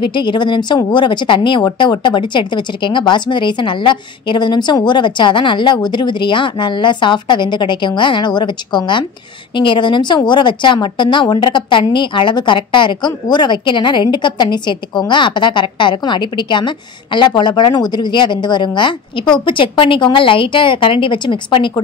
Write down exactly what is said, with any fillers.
விட்டு இருபது நிமிஷம் ஊற வச்சு தண்ணியை ஒட்ட ஒட்ட வடித்து எடுத்து வச்சுருக்கேங்க. பாஸ்மதி ரைஸை நல்லா இருபது நிமிஷம் ஊற வச்சாதான் நல்லா உதிரி உதிரியாக நல்லா சாஃப்டாக வெந்து கிடைக்குங்க. அதனால் ஊற வச்சுக்கோங்க. நீங்கள் இருபது நிமிஷம் ஊற வச்சா மட்டும்தான் ஒன்றரை கப் தண்ணி அளவு கரெக்டாக இருக்கும். ஊற வைக்கலைன்னா ரெண்டு கப் தண்ணி சேர்த்துக்கோங்க. அப்போ தான் கரெக்டாக இருக்கும். அடி பிடிக்காமல் நல்லா பொல பொலன்னு உதிரி உதிரியாக வெந்து வருங்க. இப்போ உப்பு செக் பண்ணிக்கோங்க. லைட்டாக கரண்டி வச்சு மிக்ஸ் பண்ணி